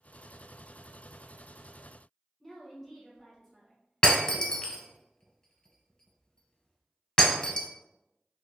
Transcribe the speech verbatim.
No, indeed, replied his mother.